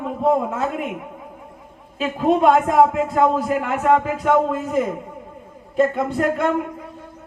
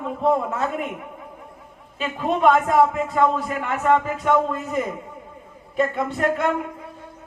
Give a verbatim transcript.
ઉભો નાગરિક એ ખૂબ આશા અપેક્ષાઓ છે, આશા અપેક્ષાઓ હોય છે કે કમસે કમ